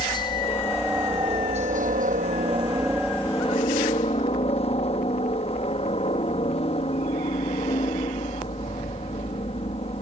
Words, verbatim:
(no speech)